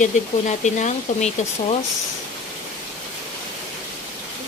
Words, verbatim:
Lagyan din po natin ng tomato sauce.